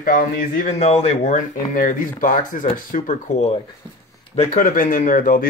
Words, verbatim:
Found these, even though they weren't in there. These boxes are super cool. Like, they could have been in there though. These